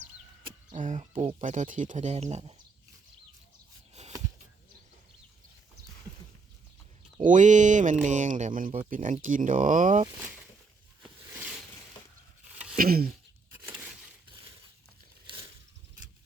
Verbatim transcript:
ปลูกไปตัวทีตัวแดนละโอ้ยมันแมงแหละมันบ่เป็นอันกินดอก